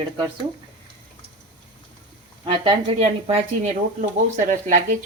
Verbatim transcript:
કરશું. આ તાંજળિયાની ભાજી ને રોટલો બહુ સરસ લાગે છે.